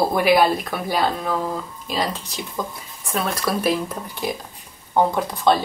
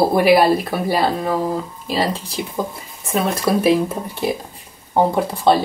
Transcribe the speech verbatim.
un regalo di compleanno in anticipo. Sono molto contenta perché ho un portafoglio